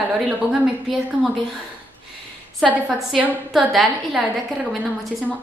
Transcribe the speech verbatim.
calor y lo pongo en mis pies como que satisfacción total, y la verdad es que recomiendo muchísimo